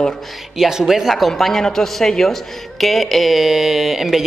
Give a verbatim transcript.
Y a su vez acompañan otros sellos que eh, embellecen